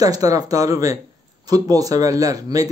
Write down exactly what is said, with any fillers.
Beşiktaş taraftarı ve futbol severler, medya